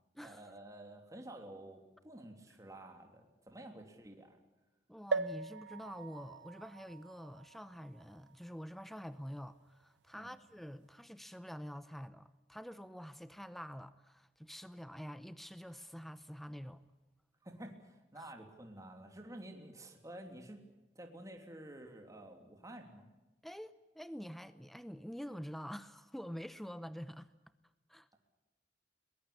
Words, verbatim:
呃，很少有不能吃辣的，怎么也会吃一点儿。哇，你是不知道啊，我我这边还有一个上海人，就是我这边上海朋友，他嗯，是他是吃不了那道菜的，他就说哇塞太辣了，就吃不了，哎呀一吃就嘶哈嘶哈那种。那就困难了，是不是你你呃你是在国内是呃武汉是吗？哎哎，你还你哎你你怎么知道啊？我没说吧这？